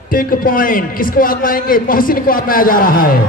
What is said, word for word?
एक पॉइंट किसको आजमाएंगे? मोहसिन को आजमाया जा रहा है।